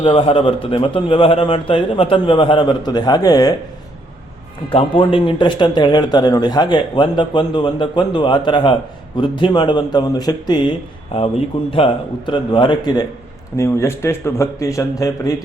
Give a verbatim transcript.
ವ್ಯವಹಾರ ಬರ್ತದೆ, ಮತ್ತೊಂದು ವ್ಯವಹಾರ ಮಾಡ್ತಾ ಇದ್ರೆ ಮತ್ತೊಂದು ವ್ಯವಹಾರ ಬರ್ತದೆ. ಹಾಗೆ ಕಾಂಪೌಂಡಿಂಗ್ ಇಂಟ್ರೆಸ್ಟ್ ಅಂತ ಹೇಳಿ ಹೇಳ್ತಾರೆ ನೋಡಿ. ಹಾಗೆ ಒಂದಕ್ಕೊಂದು ಒಂದಕ್ಕೊಂದು ಆ ತರಹ ವೃದ್ಧಿ ಮಾಡುವಂಥ ಒಂದು ಶಕ್ತಿ ಆ ವೈಕುಂಠ ಉತ್ತರ ದ್ವಾರಕ್ಕಿದೆ. ನೀವು ಎಷ್ಟೆಷ್ಟು ಭಕ್ತಿ ಶ್ರದ್ಧೆ ಪ್ರೀತಿ